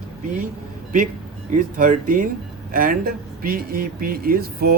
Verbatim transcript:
P, pick is thirteen and P E P is four.